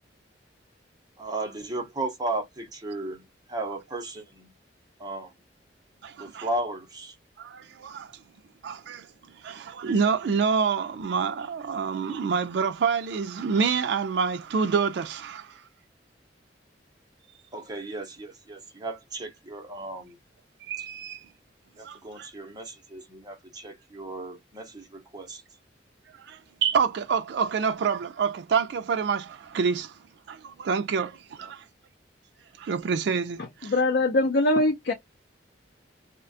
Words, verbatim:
Uh, does your profile picture have a person um, with flowers? No, no. My um, my profile is me and my two daughters. Okay. Yes. Yes. Yes. You have to check your um. You have to go into your messages and you have to check your message requests. Okay. Okay. Okay. No problem. Okay. Thank you very much, Chris. Thank you. You appreciate it. Brother Dongolawi.